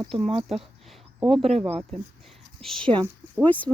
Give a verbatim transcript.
томатах обривати. Ще ось